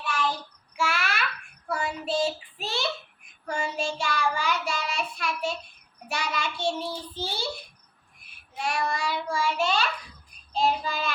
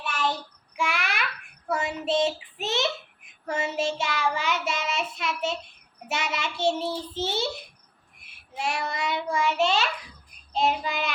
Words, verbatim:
phone দেখছি, phone দেখে আবার যারার সাথে যারাকে নিয়েছি নেওয়ার পরে এরপরে